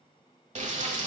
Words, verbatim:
(no speech)